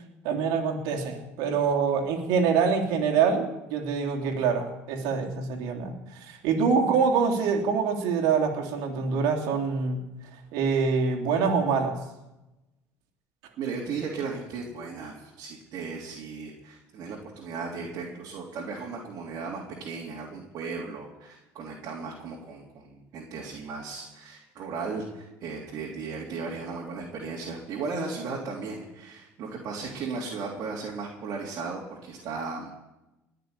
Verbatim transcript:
también acontece. Pero en general, en general, yo te digo que claro, esa, esa sería la... ¿Y tú cómo, consider- cómo consideras a las personas de Honduras? ¿Son eh, buenas o malas? Mira, yo te diría que la gente es buena. Si, te, si tenés la oportunidad de irte incluso tal vez a una comunidad más pequeña, en algún pueblo, conectar más como con, con gente así más rural, eh, te, diría que te llevarías una muy buena experiencia. Igual en la ciudad también. Lo que pasa es que en la ciudad puede ser más polarizado porque está